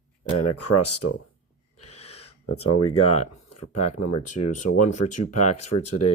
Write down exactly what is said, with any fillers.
and a Crustle. That's all we got for pack number two. So one for two packs for today.